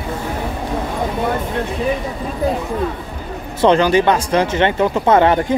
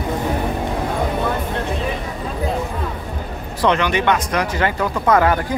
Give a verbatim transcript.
Pessoal, já andei bastante já, então eu tô parado aqui.